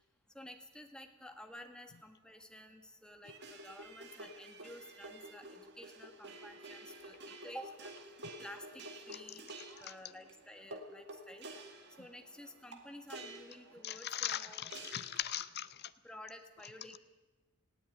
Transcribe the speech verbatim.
So next is like uh, awareness compassions, uh, like uh, governments and N G Os runs uh, educational compassions to encourage the plastic-free uh, lifestyle. Lifestyle. So next is companies are moving towards uh, products biodeg-